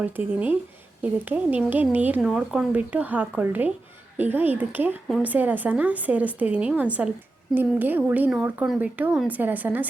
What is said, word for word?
ಹಾಕ್ಕೊಳ್ತಿದ್ದೀನಿ. ಇದಕ್ಕೆ ನಿಮಗೆ ನೀರು ನೋಡ್ಕೊಂಡ್ಬಿಟ್ಟು ಹಾಕ್ಕೊಳ್ರಿ. ಈಗ ಇದಕ್ಕೆ ಹುಣಸೆ ರಸನ ಸೇರಿಸ್ತಿದ್ದೀನಿ. ಒಂದು ಸ್ವಲ್ಪ ನಿಮಗೆ ಹುಳಿ ನೋಡ್ಕೊಂಡ್ಬಿಟ್ಟು ಹುಣಸೆ ರಸನ